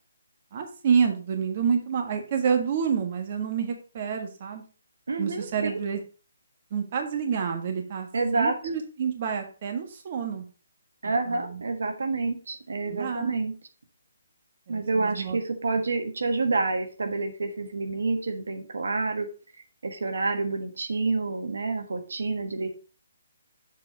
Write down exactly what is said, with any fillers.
Ah, sim, eu tô dormindo muito mal. Eh, quer dizer, eu durmo, mas eu não me recupero, sabe. Como se o Uhum, cérebro sim. ele não tá desligado, ele tá sempre Exato. no stand-by, até no sono. Aham, Então exatamente, não dá. exatamente. É, Mas eu são as acho que isso pode te ajudar a estabelecer esses limites bem claros, esse horário bonitinho, né, a rotina direi